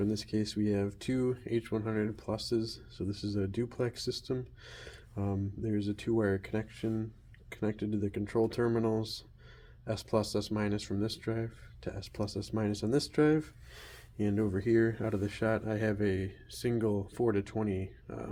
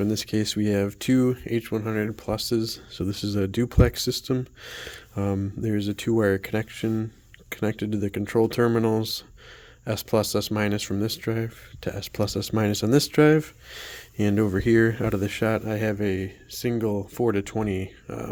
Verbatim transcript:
In this case, we have two H one hundred pluses, so this is a duplex system. Um, there's a two-wire connection connected to the control terminals, S plus, S minus from this drive to S plus, S minus on this drive. And over here, out of the shot, I have a single four to twenty uh,